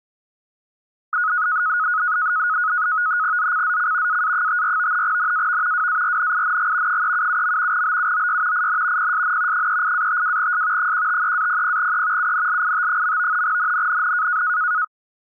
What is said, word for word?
(no speech)